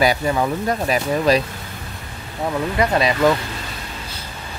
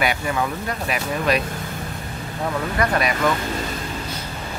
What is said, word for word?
Đẹp nha, màu lứng rất là đẹp nha quý vị. Đó, màu lứng rất là đẹp luôn.